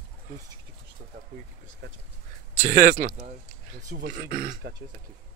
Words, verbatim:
Слушайте, что такое перескачивать. Честно? Да. Всю в отсеке перескачивать такие.